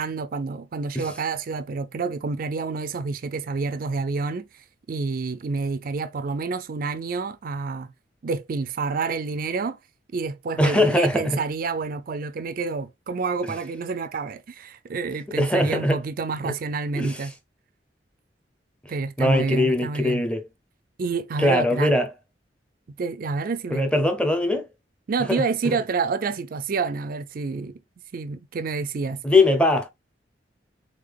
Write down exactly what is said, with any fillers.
cuando, cuando llego a cada ciudad, pero creo que compraría uno de esos billetes abiertos de avión y, y me dedicaría por lo menos un año a despilfarrar el dinero y después volvería y pensaría, bueno, con lo que me quedó, ¿cómo hago para que no se me acabe? Eh, pensaría un poquito más racionalmente, pero está No, muy bien, increíble, está muy bien. increíble. Y a ver Claro, otra, mira, te- a ver, decime. perdón, perdón, dime. No, te iba a decir otra, otra situación, a ver si, si, ¿qué me decías? Dime, va.